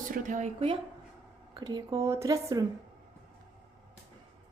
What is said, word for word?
으로 되어 있고요. 그리고 드레스룸